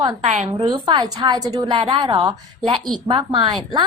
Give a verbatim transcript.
ก่อนแต่งหรือฝ่ายชายจะดูแลได้หรอและอีกมากมาย